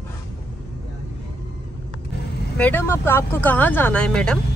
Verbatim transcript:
Madam अब आपको कहाँ जाना है मैडम?